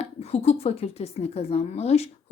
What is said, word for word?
hukuk fakültesini kazanmış.